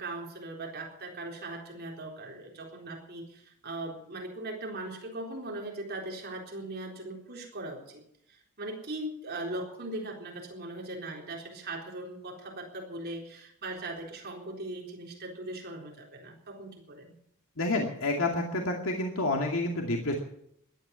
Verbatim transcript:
Councillor বা doctor কারো সাহায্য নেয়া দরকার। যখন আপনি আ মানে কোন একটা মানুষকে কখন মনে হয় যে তাদের সাহায্য নেয়ার জন্য পুশ করা উচিত? মানে কি আ লক্ষণ দেখে আপনার কাছে মনে হয় যে না এটা আসলে সাধারণ কথাবার্তা বলে বা তাদেরকে সঙ্গ দিয়ে এই জিনিসটা দূরে সরানো যাবে না। তখন কি করেন? দেখেন একা থাকতে, থাকতে কিন্তু অনেকেই কিন্তু ডিপ্রেস